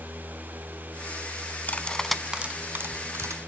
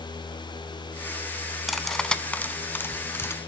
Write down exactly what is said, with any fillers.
(no speech)